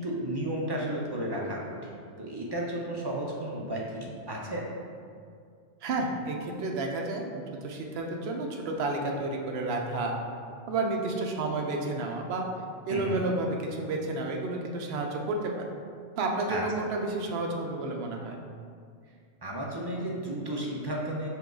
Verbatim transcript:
কিন্তু নিয়মটা আসলে ধরে রাখা কঠিন। তো এটার জন্য সহজ কোনো উপায় কি আছে? হ্যাঁ, এক্ষেত্রে দেখা যায় দ্রুত সিদ্ধান্তের জন্য ছোট তালিকা তৈরি করে রাখা, আবার নির্দিষ্ট সময় বেছে নেওয়া বা হুম, হুম। এলোমেলো ভাবে কিছু বেছে নেওয়া এগুলো কিন্তু সাহায্য করতে পারে। তো আপনার জন্য আচ্ছা। কোনটা বেশি সহজ হবে বলে মনে হয়? আমার জন্য এই যে দ্রুত সিদ্ধান্ত নেওয়া